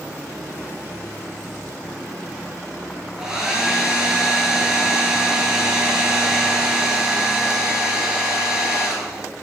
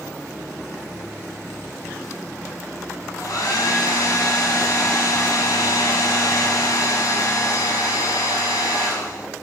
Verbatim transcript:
(no speech)